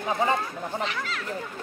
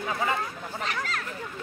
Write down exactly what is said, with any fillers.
Anak-anak, anak-anak.